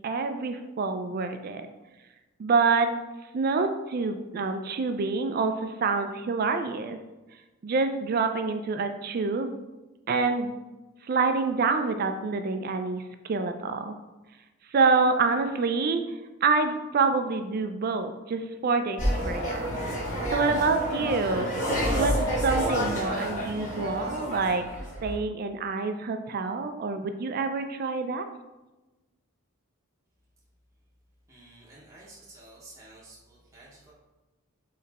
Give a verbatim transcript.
every full word is. But snow tube, um, tubing also sounds hilarious. Just dropping into a tube and sliding down without needing any skill at all. So honestly, I'd probably do both just for the experience. So what about you? What's something more unusual, like staying in ice hotel, or would you ever try that? Hmm, an ice hotel sounds both magical